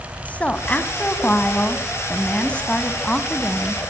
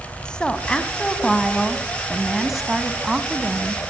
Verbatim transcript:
So after a while, the man started off again,